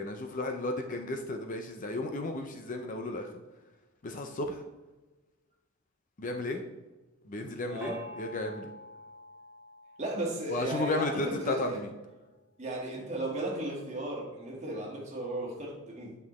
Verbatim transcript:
انا اشوف الواحد دلوقتي الجنجستر ده ماشي ازاي، يومه يومه بيمشي ازاي من اوله لاخره. بيصحى الصبح بيعمل ايه؟ بينزل يعمل ايه؟ اه يرجع يعمل ايه؟ لا بس واشوفه يعني بيعمل انت الترندز بتاعته عند مين. يعني انت لو جالك الاختيار ان انت يبقى عندك سوبر باور واخترت